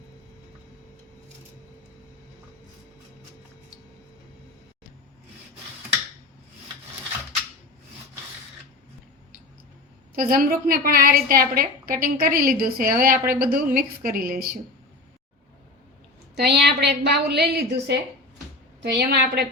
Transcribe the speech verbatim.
તો જમરૂખને પણ આ રીતે આપણે કટિંગ કરી લીધું છે. હવે આપણે બધું મિક્સ કરી લઈશું. તો અહીંયા આપણે એક બાઉલ લઈ લીધું છે. તો એમાં આપણે